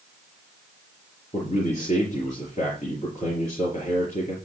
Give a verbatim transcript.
What really saved you was the fact that you proclaimed yourself a heretic